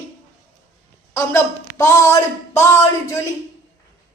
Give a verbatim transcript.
আমরা বার বার জ্বলি।